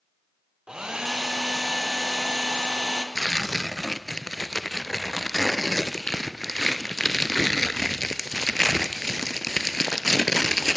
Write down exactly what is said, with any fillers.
(no speech)